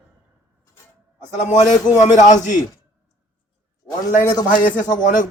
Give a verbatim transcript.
আসসালামু আলাইকুম, আমি রাজজি। অনলাইনে তো ভাই এসে সব অনেক